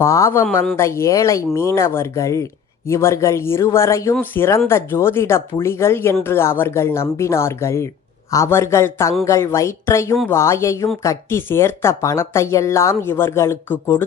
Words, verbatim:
பாவம் அந்த ஏழை மீனவர்கள். இவர்கள் இருவரையும் சிறந்த ஜோதிட புலிகள் என்று அவர்கள் நம்பினார்கள். அவர்கள் தங்கள் வயிற்றையும் வாயையும் கட்டி சேர்த்த பணத்தையெல்லாம் இவர்களுக்கு கொடுத்து